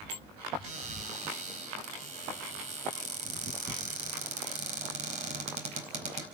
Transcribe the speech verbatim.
(no speech)